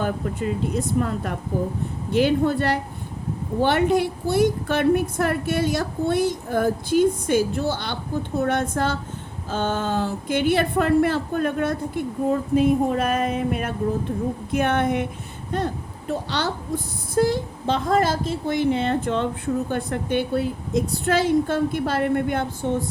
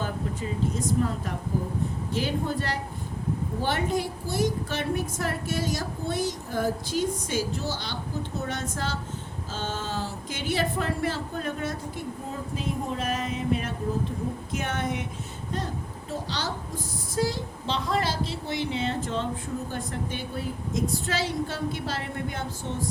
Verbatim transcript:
Opportunity इस month आपको gain हो जाए। वर्ल्ड है, कोई कर्मिक सर्कल या कोई चीज़ से जो आपको थोड़ा सा कैरियर फंड में आपको लग रहा था कि ग्रोथ नहीं हो रहा है, मेरा ग्रोथ रुक गया है, है तो आप उससे बाहर आके कोई नया जॉब शुरू कर सकते हैं। कोई एक्स्ट्रा इनकम के बारे में भी आप सोच